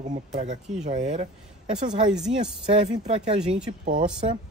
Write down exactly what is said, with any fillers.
alguma praga aqui, já era. Essas raizinhas servem para que a gente possa